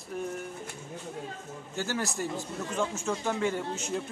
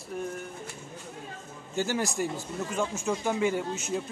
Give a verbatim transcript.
e, dede mesleğimiz. bin dokuz yüz altmış dörtten beri bu işi yapıyoruz.